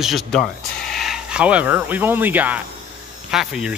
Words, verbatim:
has just done it. However, we've only got half a year's